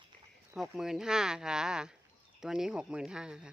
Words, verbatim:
หกหมื่นห้าค่ะตัวนี้หกหมื่นห้าค่ะ